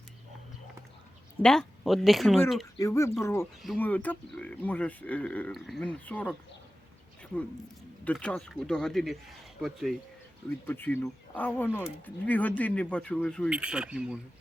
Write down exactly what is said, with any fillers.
Да? Отдихнуть. І виберу, думаю, так, може, минут сорок, до часу, до години по цей відпочину. А воно, дві години, бачу, лежу і встати не можу.